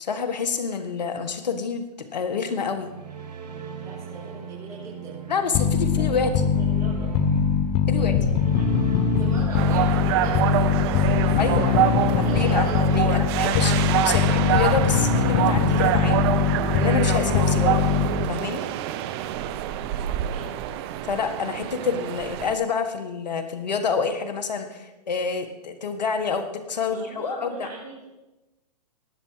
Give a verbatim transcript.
بصراحة باحس إن الأنشطة دي بتبقى رخمة أوي. بالعكس ده كانت جميلة جدًا. لأ بس افرضي افرضي وقعتِ، افرضي وقعتِ. في مرة أيوه ليه ليه أنا مش مش الرياضة بس اللي بتعدي كده معايا، إن أنا مش هأذي نفسي برضه، فاهماني؟ فلأ أنا حتة ال الأذى بقى في ال في الرياضة أو أي حاجة مثلًا آآ ت توجعني أو تكسرني أو أو لأ.